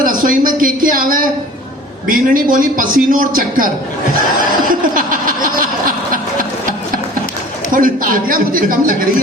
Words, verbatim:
रसोई में के के आवे? बीननी बोली पसीनो और चक्कर। थोड़ी तालियां मुझे कम लग रही है।